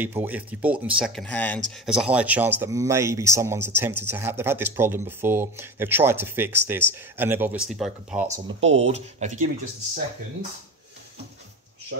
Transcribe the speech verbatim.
people, if you bought them second hand, there's a high chance that maybe someone's attempted to have, they've had this problem before, they've tried to fix this, and they've obviously broken parts on the board. Now, if you give me just a second, show